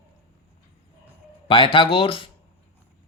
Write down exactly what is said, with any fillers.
Pythagoras